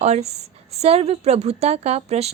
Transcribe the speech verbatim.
और सर्वप्रभुता का प्रश्न